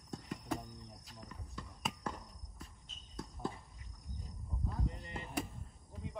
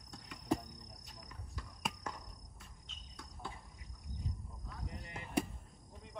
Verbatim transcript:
何人集まるかもしれない。